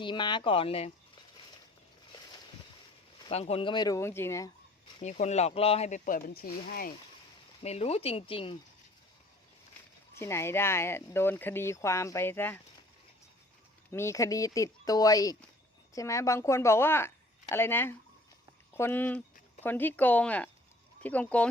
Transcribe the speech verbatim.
ขี่ม้าก่อนเลยบางคนก็ไม่รู้จริงๆนะมีคนหลอกล่อให้ไปเปิดบัญชีให้ไม่รู้จริงๆที่ไหนได้โดนคดีความไปซะมีคดีติดตัวอีกใช่ไหมบางคนบอกว่าอะไรนะคนคนที่โกงอ่ะที่โกงโกง